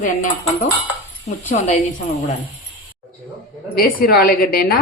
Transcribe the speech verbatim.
ಎಣ್ಣೆ ಹಾಕೊಂಡು ಮುಚ್ಚಿ ಒಂದು ಐದು ನಿಮಿಷ ಮಾಡ್ಬಿಡೋಣ. ಬೇಸಿರೋ ಆಲೂಗಡ್ಡೆನ